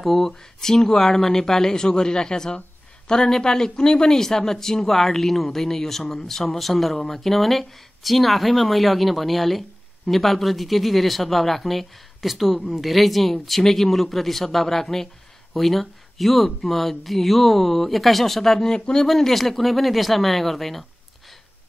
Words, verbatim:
हो, चीनको आडमा नेपालले यसो गरिराखेको छ। तर नेपालले कुनै पनि हिसाबमा चीनको आड लिनु हुँदैन यो सन्दर्भमा, किनभने चीन आफैमा मैले अघि नै भनिहालेँ नेपालप्रति त्यति धेरै सद्भाव राख्ने, त्यस्तो धेरै चाहिँ छिमेकी मुलुकप्रति सद्भाव राख्ने होइन। यो यो एक्काइसौँ शताब्दीमा कुनै पनि देशले कुनै पनि देशलाई माया गर्दैन।